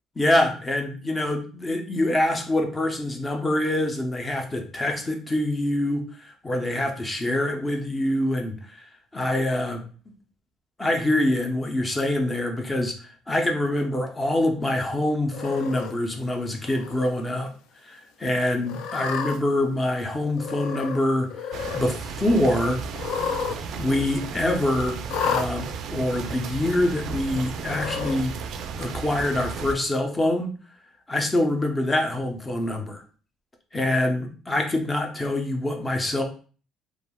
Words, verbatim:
Yeah, and you know, it, you ask what a person's number is, and they have to text it to you, or they have to share it with you. And I, uh, I hear you in what you're saying there because I can remember all of my home phone numbers when I was a kid growing up. And I remember my home phone number before we ever, uh, or the year that we actually acquired our first cell phone. I still remember that home phone number. And I could not tell you what my cell